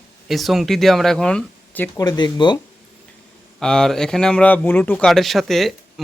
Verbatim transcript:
এই সংটি দিয়ে আমরা এখন চেক করে দেখব। আর এখানে আমরা ব্লুটুথ কার্ডের সাথে